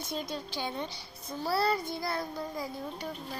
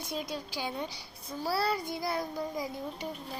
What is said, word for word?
YouTube channel. ಸುಮಾರು ದಿನ ಆದ್ಮೇಲೆ ನಾನು ಯೂಟ್ಯೂಬ್ನ